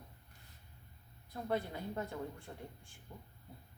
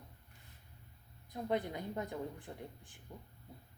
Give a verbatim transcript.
청바지나 흰 바지하고 입으셔도 예쁘시고.